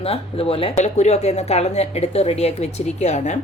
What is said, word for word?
ഇതുപോലെ കുരുവൊക്കെ ഒന്ന് കളഞ്ഞ് എടുത്ത് റെഡിയാക്കി വെച്ചിരിക്കുകയാണ്.